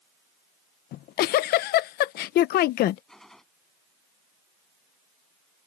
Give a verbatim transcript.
You're quite good.